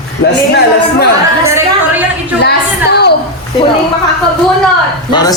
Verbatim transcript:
Last na, last na. Last two. Huling makakabunot.